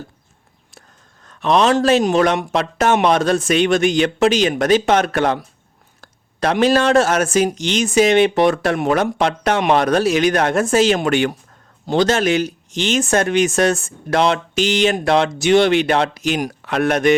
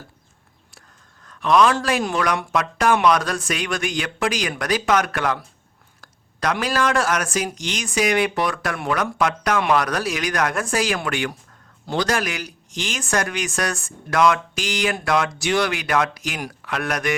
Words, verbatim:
Online மூலம் பட்டா மாறுதல் செய்வது எப்படி என்பதை பார்க்கலாம். தமிழ்நாடு அரசின் இ சேவை போர்ட்டல் மூலம் பட்டா மாறுதல் எளிதாக செய்ய முடியும். முதலில் இ services dot TN dot gov dot in அல்லது